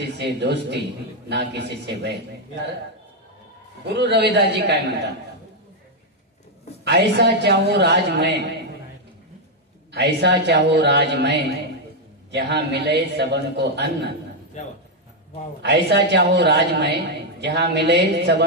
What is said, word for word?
किसी से दोस्ती ना किसी से वैर। गुरु रविदास जी काय म्हणतात, ऐसा चाहो राज में, ऐसा चाहो राज में जहां मिले सबन को अन्न, ऐसा चाहो राज में जहां मिले सबन